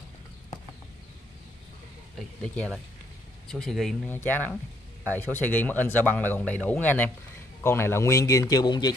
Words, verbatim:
Đây, để che lại số series chá nắng. À, số series mới in ra băng là còn đầy đủ nha anh em. Con này là nguyên zin chưa bung chưa